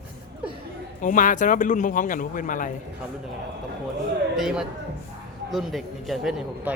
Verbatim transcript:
ออกมาแสดงว่าเป็นรุ่นพร้อมๆกันพวกเป็นมาลัยครับรุ่นเดียวกันครับตะโพนตีมารุ่นเด็กมีแก่เพชรเนี่ยผมต่อย